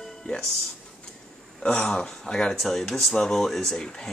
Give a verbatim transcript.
Yes. Ugh, I gotta tell you, this level is a pain.